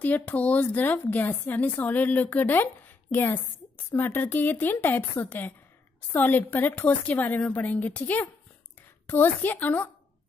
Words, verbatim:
तो ये ठोस, द्रव, गैस, यानी solid, liquid and gas. Matter के ये तीन टाइप्स होते हैं। सॉलिड, पहले ठोस के बारे में पढ़ेंगे, ठीक है। ठोस के अणु